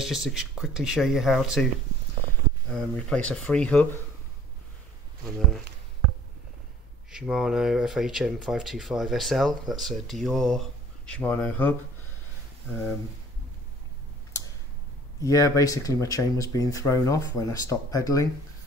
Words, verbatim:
Just to quickly show you how to um, replace a free hub on a Shimano F H M five two five S L. That's a Dior Shimano hub. Um, yeah, basically my chain was being thrown off when I stopped pedaling.